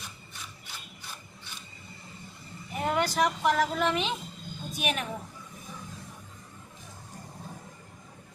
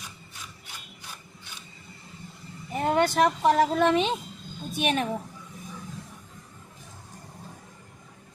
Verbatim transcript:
এভাবে সব কলাগুলো আমি কুচিয়ে নেব।